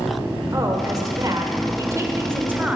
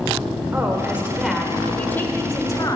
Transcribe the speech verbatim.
Oh, as to that, if you take things in time,